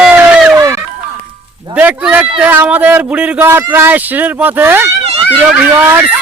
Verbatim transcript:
দেখতে দেখতে আমাদের বুড়ির ঘাট প্রায় শেষের পথে। প্রিয় ভিউয়ার্স,